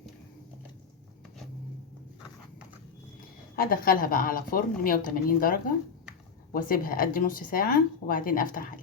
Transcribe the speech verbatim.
هدخلها بقى على فرن مية وتمانين درجة واسيبها قد نص ساعة وبعدين افتح عليها.